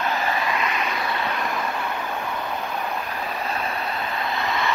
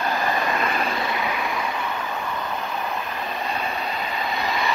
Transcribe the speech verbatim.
(no speech)